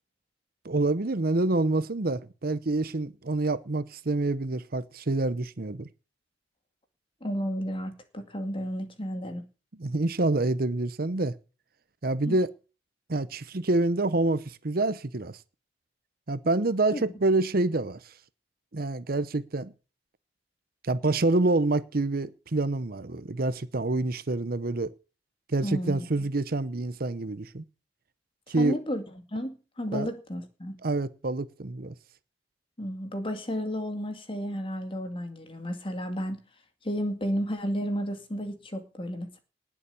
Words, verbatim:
Olabilir, neden olmasın da belki eşin onu yapmak istemeyebilir. Farklı şeyler düşünüyordur. Olabilir artık, bakalım, ben onu ikna ederim. İnşallah edebilirsen de. Ya bir de ya çiftlik evinde home office güzel fikir aslında. Ya bende daha çok böyle şey de var. Yani gerçekten ya başarılı olmak gibi bir planım var böyle. Gerçekten oyun işlerinde böyle gerçekten Hmm. sözü geçen bir insan gibi düşün. Sen ne Ki burcuydun? Ha, ben balıktın sen. evet balıktım biraz. Hmm, bu başarılı olma şeyi herhalde oradan geliyor. Mesela ben, yayın benim hayallerim arasında hiç yok böyle mesela.